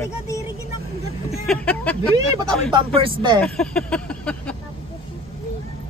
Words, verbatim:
Kadiri ginakugat niya ako. Di, ba't ang pampers, be?